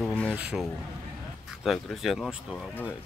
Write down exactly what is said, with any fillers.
Шоу. Так, друзья, ну что, мы